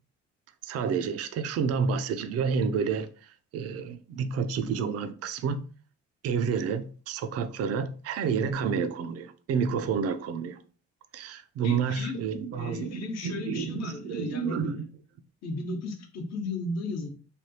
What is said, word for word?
Sadece işte şundan bahsediliyor. En böyle e, dikkat çekici olan kısmı, evlere, sokaklara, her yere kamera konuluyor ve mikrofonlar konuluyor. Bunlar e, bazı... Film şöyle bir şey var. Yani bin dokuz yüz kırk dokuz yılında yazılmış.